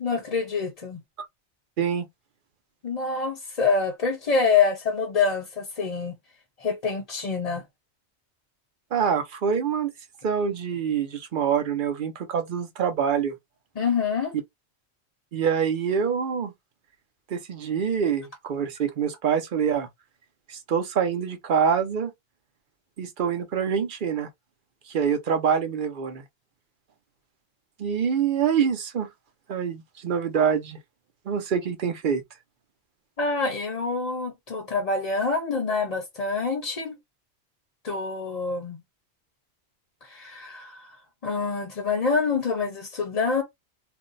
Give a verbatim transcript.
Não acredito. Sim. Nossa, por que essa mudança assim repentina? Ah, foi uma decisão de de última hora, né, eu vim por causa do trabalho. Uhum. E e aí eu decidi, conversei com meus pais, falei: "Ah, estou saindo de casa e estou indo pra Argentina", que aí o trabalho me levou, né. E é isso, aí de novidade. E você, que que tem feito? Ah, eu tô trabalhando, né, bastante, tô, hã, trabalhando, não tô mais estudando,